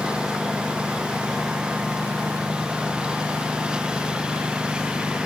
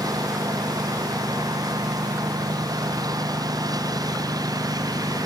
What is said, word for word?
(no speech)